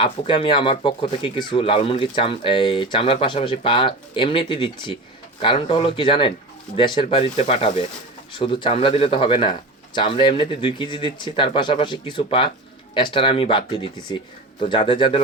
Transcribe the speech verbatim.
আপুকে আমি আমার পক্ষ থেকে কিছু লাল মুরগির চাম চামড়ার পাশাপাশি পা এমনিতেই দিচ্ছি। কারণটা হলো কি জানেন, দেশের বাড়িতে পাঠাবে, শুধু চামড়া দিলে তো হবে না, চামড়া এমনিতে দুই কেজি দিচ্ছি, তার পাশাপাশি কিছু পা এক্সট্রা আমি বাড়তি দিতেছি। তো যাদের যাদের